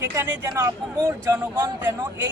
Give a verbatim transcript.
সেখানে যেন আপামর জনগণ যেন এই